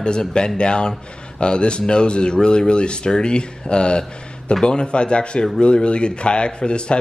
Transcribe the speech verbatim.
doesn't bend down. Uh, this nose is really, really sturdy. Uh, the Bonafide is actually a really, really good kayak for this type